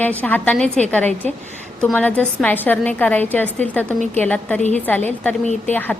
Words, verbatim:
अशा हातानेच हे करायचे. तुम्हाला जर स्मॅशरने करायचे असतील तर तुम्ही केलात तरीही चालेल. तर मी इथे हात